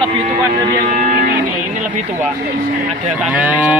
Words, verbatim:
Lebih tua dari yang ini, ini, ini lebih tua. Ada tangki.